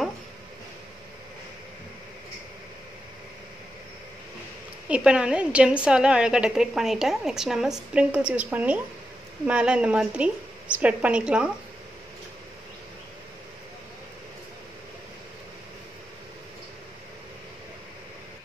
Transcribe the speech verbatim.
இப்போ நான் ஜெம்ஸால அழகா டெக்கரேட் பண்ணிட்டேன். நெக்ஸ்ட் நம்ம ஸ்ப்ரிங்கிள்ஸ் யூஸ் பண்ணி மேலே இந்த மாதிரி ஸ்ப்ரெட் பண்ணிக்கலாம்.